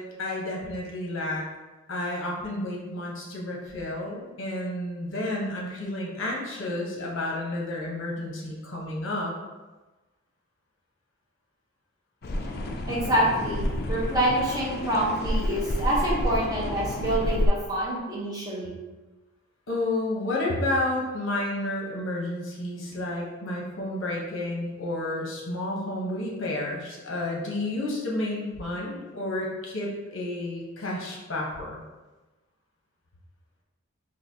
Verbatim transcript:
I definitely lack. I often wait months to refill, and then I'm feeling anxious about another emergency coming up. Exactly. Replenishing promptly is as important as building the fund initially. Oh, what about minor emergencies like my phone breaking or small home repairs? Uh, do you use the main fund or keep a cash buffer?